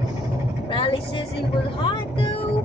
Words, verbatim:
Riley says it was hot though.